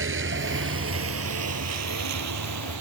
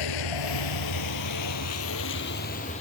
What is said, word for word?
(no speech)